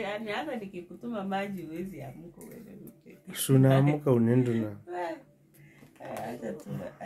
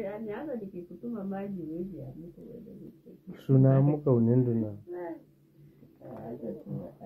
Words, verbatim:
Yani hata nikikutuma maji huwezi amka wewe. Unaamka unaenda na.